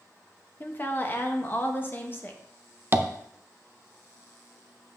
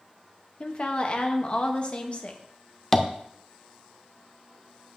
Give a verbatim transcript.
Him fella Adam all the same sick.